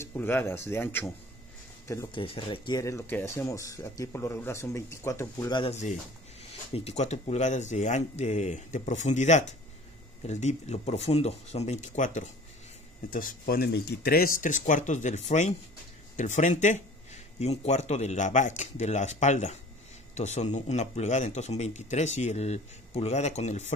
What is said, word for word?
pulgadas de ancho, que es lo que se requiere, lo que hacemos aquí por lo regular son veinticuatro pulgadas de veinticuatro pulgadas de, de, de profundidad. El deep, lo profundo son veinticuatro, entonces ponen veintitrés, tres cuartos del frame, del frente, y un cuarto de la back, de la espalda. Entonces son una pulgada, entonces son veintitrés, y el pulgada con el frame